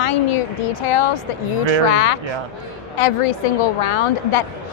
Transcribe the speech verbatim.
minute details that you Very, track yeah. every single round that